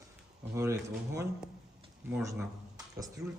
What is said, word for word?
Горить вогонь, можна кастрюльку